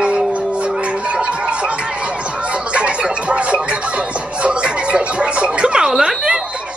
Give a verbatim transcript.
Come on, London.